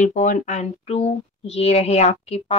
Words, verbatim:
bond and to ये रहे आपके पास